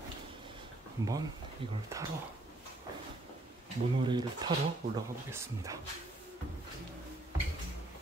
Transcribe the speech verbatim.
한번 이걸 타러, 모노레일을 타러 올라가 보겠습니다.